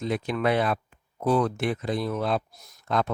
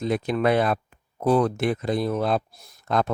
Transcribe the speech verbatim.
लेकिन मैं आपको देख रही हूँ। आप आप